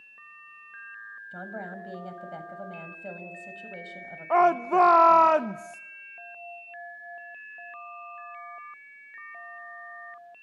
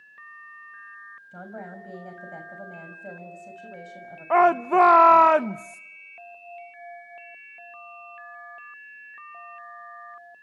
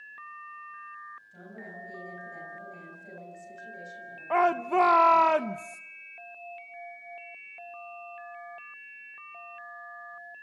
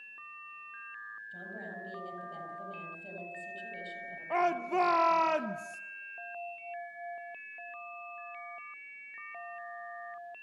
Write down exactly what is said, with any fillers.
John Brown being at the beck of a man filling the situation of a... Advance!